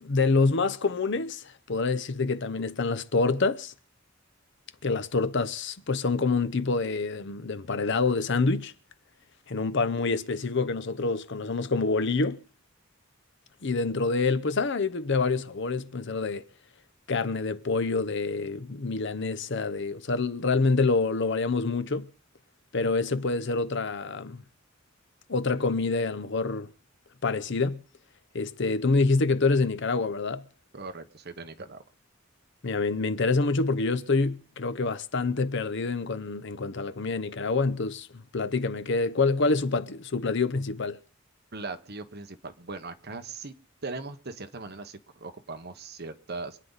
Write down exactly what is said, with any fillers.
De los más comunes, podría decirte que también están las tortas, que las tortas pues son como un tipo de, de emparedado de sándwich en un pan muy específico que nosotros conocemos como bolillo. Y dentro de él pues hay de, de varios sabores, pueden ser de carne, de pollo, de milanesa, de... O sea, realmente lo, lo variamos mucho, pero ese puede ser otra, otra comida a lo mejor parecida. Este, tú me dijiste que tú eres de Nicaragua, ¿verdad? Correcto, soy de Nicaragua. Mira, me, me interesa mucho porque yo estoy, creo que bastante perdido en, cuan- en cuanto a la comida de Nicaragua, entonces platícame, ¿qué, cuál, cuál es su, pati- su platillo principal? Platillo principal. Bueno, acá sí tenemos de cierta manera, sí ocupamos ciertas